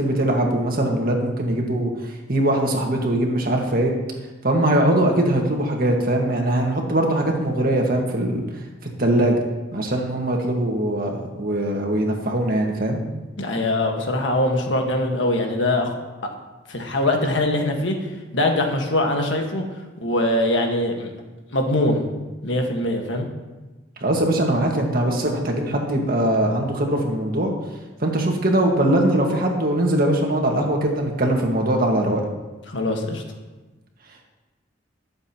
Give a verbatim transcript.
بتلعب، ومثلا ولاد ممكن يجيبوا يجيب واحده صاحبته ويجيب مش عارفه ايه. فهم هيقعدوا اكيد هيطلبوا حاجات، فاهم؟ يعني هنحط برضه حاجات مغريه، فاهم؟ في ال... في التلاجة عشان هم يطلبوا و... وينفعونا يعني، فاهم؟ يعني بصراحة هو مشروع جامد أوي يعني. ده في الح- الوقت الحالي اللي احنا فيه ده أنجح مشروع أنا شايفه، ويعني مضمون مية في المية، فاهم؟ خلاص يا باشا انا معاك، انت بس محتاجين حد يبقى عنده خبره في الموضوع. فانت شوف كده وبلغني لو في حد، وننزل يا باشا نقعد على القهوه كده نتكلم في الموضوع ده على رواق. خلاص قشطة.